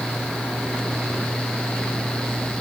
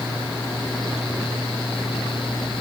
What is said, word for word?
(no speech)